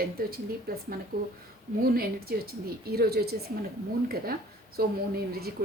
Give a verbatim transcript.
Tenth వచ్చింది, plus మనకు moon energy వచ్చింది. ఈరోజు వచ్చేసి మనకు మూన్ కదా, సో మూన్ ఎనర్జీ